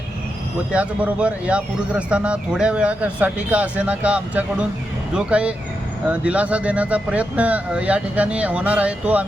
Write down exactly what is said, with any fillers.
व त्याचबरोबर या पूरग्रस्तांना थोड्या वेळासाठी का असेना का आमच्याकडून जो काही दिलासा देण्याचा प्रयत्न या ठिकाणी होणार आहे तो